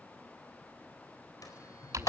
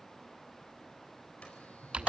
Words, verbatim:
(no speech)